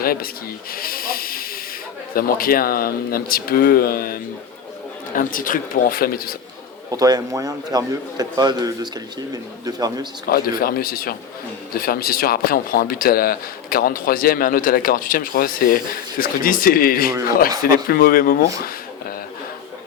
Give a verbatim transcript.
Parce qu'il ça manquait un, un petit peu, un, un petit truc pour enflammer tout ça. Pour toi, il y a moyen de faire mieux, peut-être pas de, de se qualifier, mais de faire mieux, c'est ce que ah, tu de veux. faire mieux, c'est sûr. Mmh. De faire mieux, c'est sûr. Après, on prend un but à la quarante-troisième et un autre à la quarante-huitième. Je crois que c'est, c'est ce qu'on dit, c'est les, ouais, c'est les plus mauvais moments.